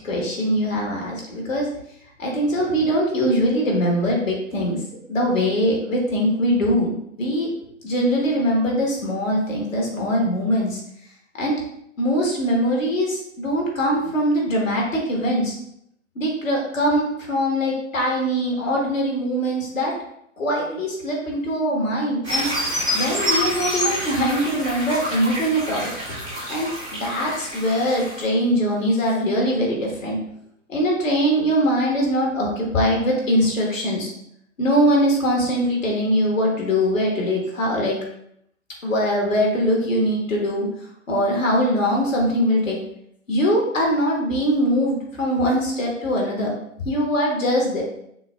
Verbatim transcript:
question you have asked, because I think so. We don't usually remember big things the way we think we do. We generally remember the small things, the small moments, and most memories don't come from the dramatic events. They cr- come from like tiny, ordinary moments that quietly slip into our mind, and when we are not even trying to remember anything at all. And that's where train journeys are really very different. In a train, your mind is not occupied with instructions. No one is constantly telling you what to do, where to like, how, like, where, where to look you need to do, or how long something will take. You are not being moved from one step to another. You are just there.